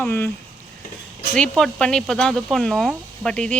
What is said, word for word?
Report பண்ணி இப்போ தான் இது பண்ணோம். பட் இதே